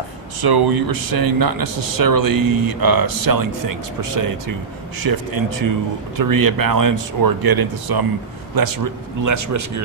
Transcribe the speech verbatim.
So you were saying not necessarily uh, selling things per se to shift into to rebalance or get into some less less riskier